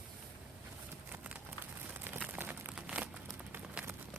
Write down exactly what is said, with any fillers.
(no speech)